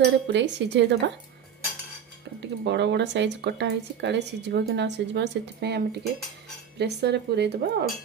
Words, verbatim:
पूरे सिझेदबा टे बड़ बड़ साइज कटा है काले सिझब कि ना सिझब से प्रेसर पूरे दबा।